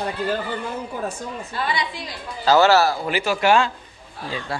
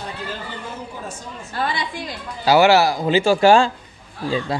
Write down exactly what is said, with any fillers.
Para que debe formar un corazón así. Ahora sí, ve. Ahora, Julito acá. Ya está.